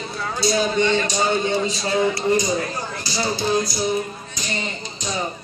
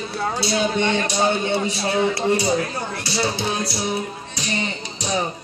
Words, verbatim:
Yeah, big dog, yeah, we showed we the hurt one, two, and go.